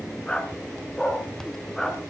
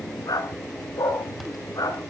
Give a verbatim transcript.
(no speech)